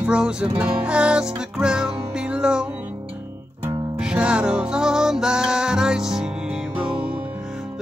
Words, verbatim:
frozen as the ground below. Shadows on that icy